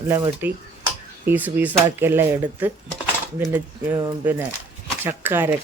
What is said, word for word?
എല്ലാം വെട്ടി പീസ് പീസാക്കി എല്ലാം എടുത്ത് ഇതിൻ്റെ പിന്നെ ചക്ക അര